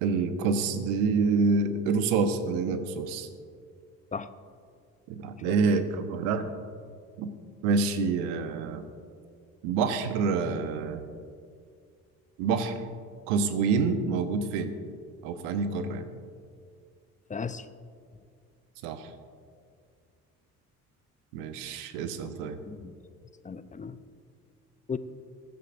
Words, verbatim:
القص دي رصاص، خلينا رصاص. صح. ايه الكفر ده؟ ماشي. آه، بحر آه، بحر قزوين موجود فين؟ او في انهي قارة يعني؟ في آسيا. صح. ماشي، اسأل طيب. أسألك أنا.